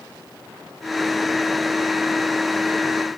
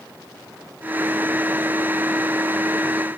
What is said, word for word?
(no speech)